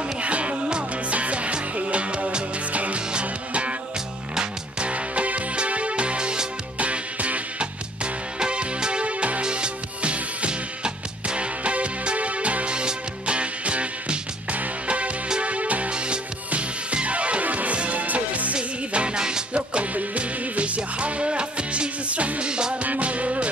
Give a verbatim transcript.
Local believers, your horror after Jesus from the bottom of the river.